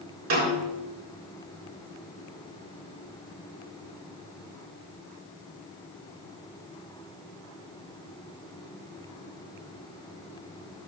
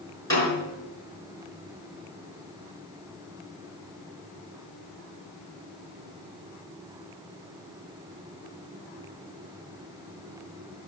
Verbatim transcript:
(no speech)